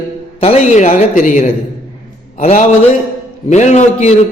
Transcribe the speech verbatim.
தலைகீழாக தெரிகிறது. அதாவது மேல் நோக்கி இருக்கும்